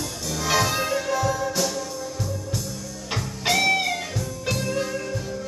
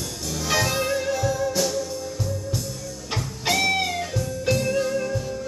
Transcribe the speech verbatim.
(no speech)